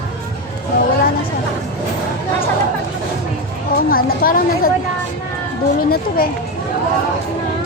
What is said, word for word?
Oh, wala na siya. Nasa lapag na po eh. Oo nga, na, parang nasa dulo na to eh.